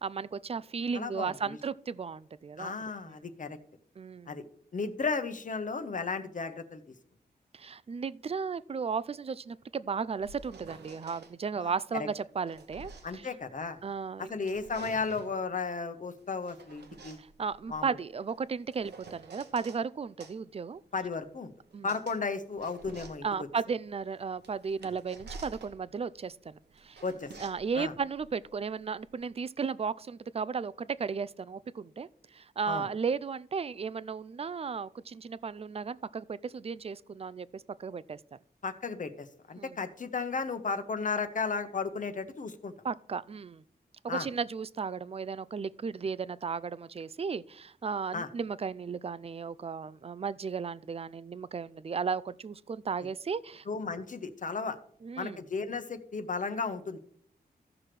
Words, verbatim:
ఆహ్, మనకొచ్చే ఆ చాలా ఫీలింగు, ఆ బావుంది ఈ విషయం. సంతృప్తి బావుంటది గదా! ఆ! అప్పుడు. అది కరెక్ట్. హ్మ్. అది. నిద్ర విషయంలో నువ్వెలాంటి జాగ్రత్తలు తీసుకుంటావు? నిద్ర ఇప్పుడు ఆఫీస్ నుంచొచ్చినప్పటికే బాగా అలసటుంటదండి. ఆహ్, నిజంగా ఆ! వాస్తవంగా కరెక్ట్. చెప్పాలంటే. అంతే కదా! ఆహ్, అసలు ఏ సమయాల్లో వ ర వస్తావు అసలు ఇంటికి ఆహ్, హ్మ్. మామూలుగా? పది ఒకటింటికెళ్ళిపోతాను గదా! పది వరకు ఉంటది ఉద్యోగం. పది వరకు ఉంటుంది. హ్మ్. పదకొండు అయిసు అవుతుందేమో ఆ! ఇంటికొచ్చేసరికి. పదిన్నర ఆహ్, పది నలభై నుంచి పదకొండు మధ్యలో వచ్చేస్తాను. ఆ! వచ్చేస్తావు. ఏ ఆ! పనులు పెట్టుకోను. ఏమన్నా ఇప్పుడు నేను తీసుకెళ్ళిన బాక్స్ ఉంటది కాబట్టి అదొక్కటే కడిగేస్తాను ఓపికుంటే. ఆహ్, అవును. లేదు అంటే ఏమన్నా ఉన్నా ఒక చిన్న చిన్న పనులున్నా గాని పక్కకు పెట్టేసి ఉదయం చేసుకుందాం అని జెప్పేసి పక్కకు పెట్టేస్తాను. పక్కకి పెట్టేస్తావు. అంటే హ్మ్. ఖచ్చితంగా నువ్వు 11:30కి అలాగ పడుకునేటట్టు చూసుకుంటావు. పక్కా. హ్మ్. ఒక ఆ! చిన్న జ్యూస్ తాగడమో, ఏదైనా ఒక లిక్విడ్‌ది ఏదైనా తాగడమో చేసి ఆహ్, ఆ! నిమ్మకాయ నీళ్ళు గానీ, ఒక ఆహ్, మజ్జిగ లాంటిది గానీ, నిమ్మకాయ ఉన్నది అలా ఒకటి చూసుకొని అది. తాగేసి ఎంతో మంచిది చలవ. హ్మ్. మనకి జీర్ణశక్తి బలంగా ఉంటుంది.